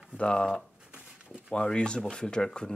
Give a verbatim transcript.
the uh, reusable filter could